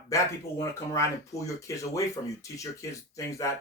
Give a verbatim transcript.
bad people want to come around and pull your kids away from you, teach your kids things that